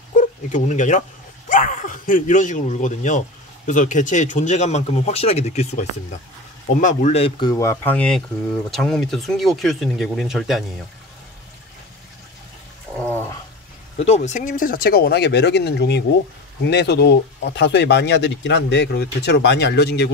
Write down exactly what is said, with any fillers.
꾸룩 이렇게 우는 게 아니라 이런 식으로 울거든요. 그래서 개체의 존재감만큼은 확실하게 느낄 수가 있습니다. 엄마 몰래 그 방에 그 장롱 밑에서 숨기고 키울 수 있는 개구리는 절대 아니에요. 어... 그래도 생김새 자체가 워낙에 매력있는 종이고 국내에서도 다소의 마니아들이 있긴 한데 그리고 대체로 많이 알려진 개구리